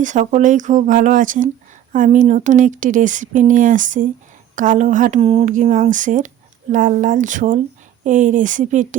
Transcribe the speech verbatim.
সকলেই খুব ভালো আছেন। আমি নতুন একটি রেসিপি নিয়ে আসছি, কালোহাট মুরগি মাংসের লাল লাল ঝোল। এই রেসিপিটি